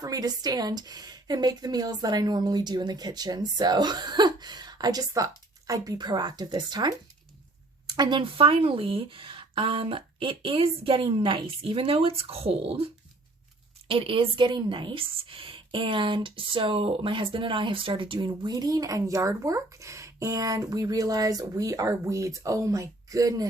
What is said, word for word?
for me to stand and make the meals that I normally do in the kitchen. So I just thought I'd be proactive this time. And then finally, um, it is getting nice, even though it's cold, it is getting nice. And so my husband and I have started doing weeding and yard work, and we realized we are weeds. Oh my goodness.